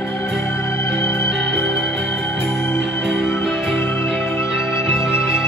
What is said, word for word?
(no speech)